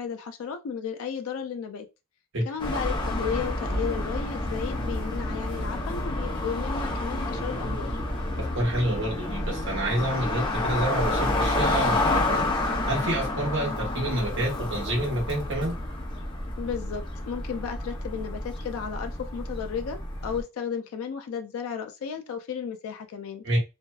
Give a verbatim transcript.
الحشرات من غير أي ضرر للنبات، فكرة. كمان بقى التهوية وتقليل الري الزايد بيمنع يعني العفن وبي وبيمنع كمان انتشار الأمراض. أفكار حلوة برضه دي، بس أنا عايز أعمل وسط كده زرع بسيط في الشقة مثلًا، هل في أفكار بقى لترتيب النباتات وتنظيم المكان كمان؟ بالضبط، ممكن بقى ترتّب النباتات كده على أرفف متدرجة، أو استخدم كمان وحدات زرع رأسية لتوفير المساحة كمان.